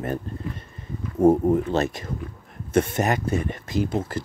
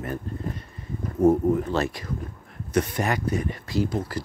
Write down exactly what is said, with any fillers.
man. W- w- like, the fact that people could